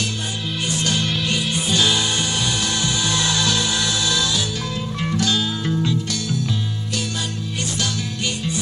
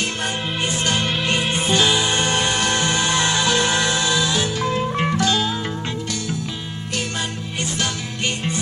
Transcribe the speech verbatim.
(no speech)